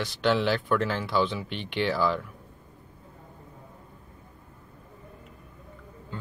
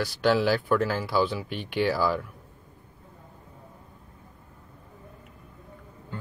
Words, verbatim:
That's ten lakh forty-nine thousand P K R.